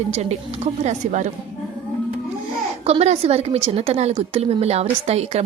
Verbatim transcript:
పెంచండి. కుంభరాశి వారు కుంభరాశి వారికి మీ చిన్నతనాల గుర్తులు మిమ్మల్ని ఆవరిస్తాయి.